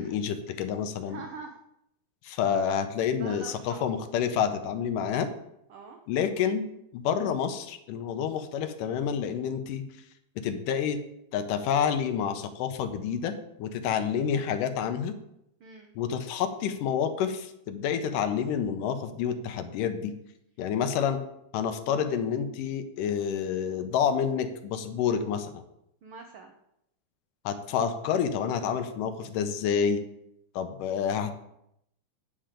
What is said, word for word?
Egypt كده مثلًا، فهتلاقي إن ثقافة مختلفة هتتعاملي معاها، لكن برّه مصر الموضوع مختلف تمامًا، لإن أنتِ بتبدئي تتفاعلي مع ثقافة جديدة وتتعلمي حاجات عنها، وتتحطي في مواقف تبدئي تتعلمي من المواقف دي والتحديات دي. يعني مثلًا هنفترض إن أنتِ آآ ضاع منِّك باسبورِك مثلًا، هتفكّري طَب أنا هاتعامل في الموقف ده إزاي؟ طَب هت